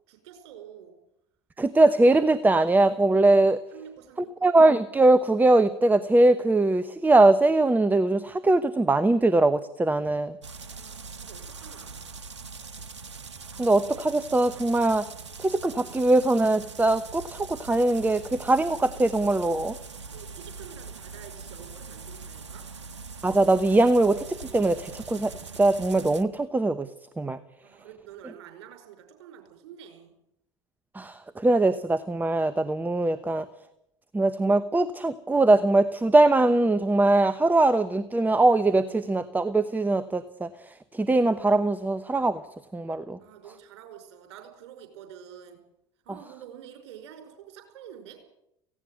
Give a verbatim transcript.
죽겠어. 그때가 제일 힘들 때 아니야? 그 원래 삼 년 고생하면. 삼 개월, 육 개월, 구 개월 이때가 제일 그 시기야. 세게 오는데 요즘 사 개월도 좀 많이 힘들더라고, 진짜 나는. 그거 어떡하냐. 근데 어떡하겠어. 정말 퇴직금 받기 위해서는 진짜 꾹 참고 다니는 게 그게 답인 것 같아, 정말로. 그래, 퇴직금이라도 받아야지 진짜 억울해서 안 된다니까. 맞아, 나도 이 악 물고 퇴직금 때문에 잘 참고 사, 진짜 정말 너무 참고 살고 있어, 정말. 아, 그래도 너는 얼마 안 남았으니까 조금만 더 힘내. 그래야 됐어. 나 정말, 나 너무 약간, 나 정말 꾹 참고, 나 정말 두 달만 정말 하루하루 눈 뜨면, 어, 이제 며칠 지났다, 어, 며칠 지났다, 진짜. 디데이만 바라보면서 살아가고 있어, 정말로. 아, 너 잘하고 있어. 나도 그러고 있거든. 아, 근데 아, 오늘 이렇게 얘기하니까 속이 싹 풀리는데?